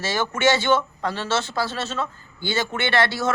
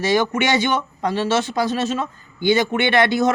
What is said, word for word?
देखो कोड़े आसो पाँच दस पाँच शून्य शून्य ये कोड़ेटा एटी घर